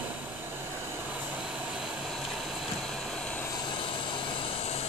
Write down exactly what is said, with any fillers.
(no speech)